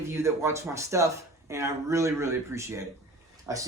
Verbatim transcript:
of you that watch my stuff, and I really, really appreciate it. I see